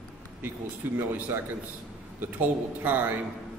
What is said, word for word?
equals two milliseconds. The total time